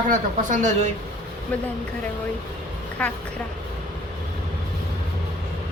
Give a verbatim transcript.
ખાખરા તો પસંદ જ હોય બધાને ઘરે હોય ખાખરા